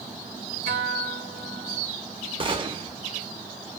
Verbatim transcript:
(no speech)